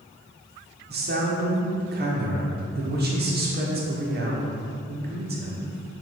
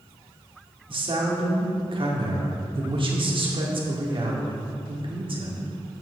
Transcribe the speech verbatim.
Sound camera in which he suspends the reality of Peter.